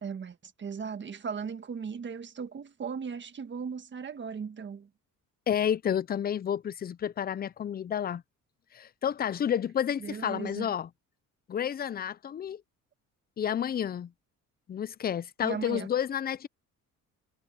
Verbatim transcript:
É mais pesado. E falando em comida, eu estou com fome e acho que vou almoçar agora, então. É, então eu também vou, preciso preparar minha comida lá. Então tá, Júlia, depois a gente se fala, mas Beleza. ó, Grey's Anatomy e amanhã, não esquece, E tá? Tem os amanhã. dois na net.